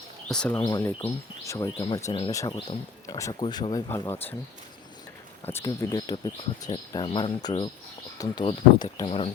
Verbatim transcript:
আসসালামু আলাইকুম, সবাইকে আমার চ্যানেলে স্বাগতম। আশা করি সবাই ভালো আছেন। আজকের ভিডিও টপিক হচ্ছে একটা মারণ প্রয়োগ, অত্যন্ত অদ্ভুত একটা মারণ